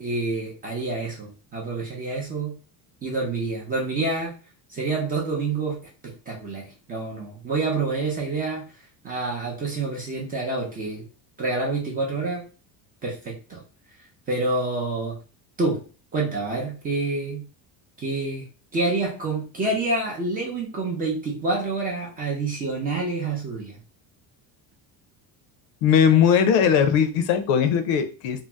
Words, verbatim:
eh, haría eso, aprovecharía eso y dormiría. Dormiría, serían dos domingos espectaculares. No, no, voy a proponer esa idea a- al próximo presidente de acá porque regalar veinticuatro horas, perfecto. Pero tú, cuéntame, a ver, ¿qué, qué, qué harías con, qué haría Lewin con veinticuatro horas adicionales a su día? Me muero de la risa con eso que, que